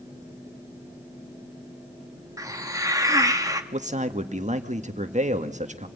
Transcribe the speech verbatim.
What side would be likely to prevail in such a conflict?